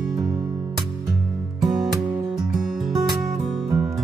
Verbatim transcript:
(no speech)